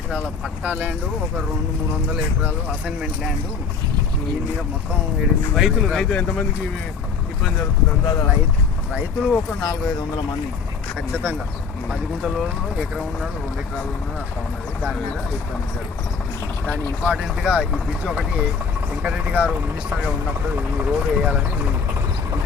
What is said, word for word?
ఎకరాల పట్టా ల్యాండ్, ఒక రెండు మూడు వందల ఎకరాలు అసైన్మెంట్ ల్యాండ్. దీని మీద మొత్తం రైతులు రైతు ఎంతమందికి ఇబ్బంది జరుగుతుంది? రైతు రైతులు ఒక నాలుగు ఐదు వందల మంది ఖచ్చితంగా. పది గుంటలలో ఎకరం ఉన్నాడు, రెండు ఎకరాలు ఉన్నాడు, అట్లా ఉన్నది. దాని మీద ఇబ్బంది జరుగుతుంది. దాని ఇంపార్టెంట్గా ఈ బ్రిడ్జ్ ఒకటి వెంకటరెడ్డి గారు మినిస్టర్గా ఉన్నప్పుడు ఈ రోడ్డు వేయాలని